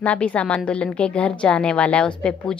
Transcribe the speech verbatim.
जितना भी सामान दुल्हन के घर जाने वाला है उस पे पूजा